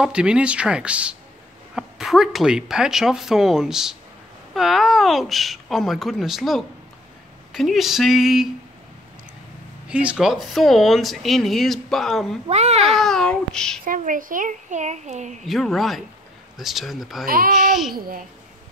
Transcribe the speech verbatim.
stopped him in his tracks. A prickly patch of thorns. Ouch! Oh my goodness, look. Can you see? He's got thorns in his bum. Wow! Ouch! It's over here, here, here. You're right. Let's turn the page. And here.